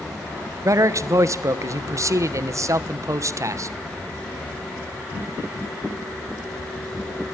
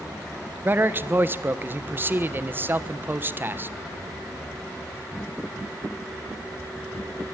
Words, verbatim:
Frederick's voice broke as he proceeded in his self-imposed task.